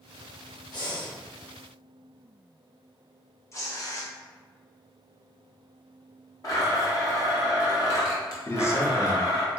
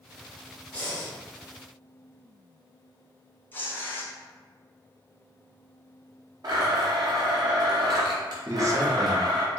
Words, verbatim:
He's